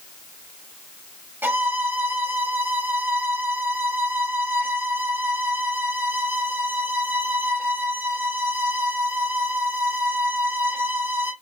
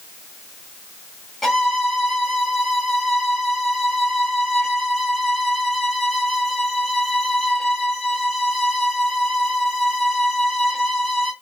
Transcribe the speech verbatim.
(no speech)